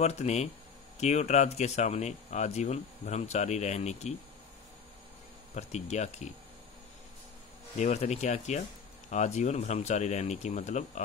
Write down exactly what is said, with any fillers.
व्रत ने केवटराज के सामने आजीवन ब्रह्मचारी रहने की प्रतिज्ञा की। देवव्रत ने क्या किया? आजीवन ब्रह्मचारी रहने की मतलब